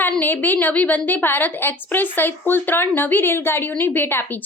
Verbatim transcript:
રાજસ્થાનને બે નવી વંદે ભારત એક્સપ્રેસ સહિત કુલ ત્રણ નવી રેલગાડીઓની ભેટ આપી છે।